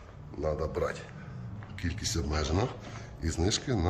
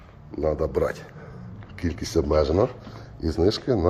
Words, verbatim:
Треба брати. Кількість обмежена і знижки на